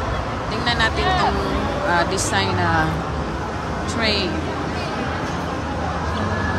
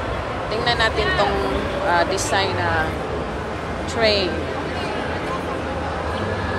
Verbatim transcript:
Tingnan natin tong uh, design na tray.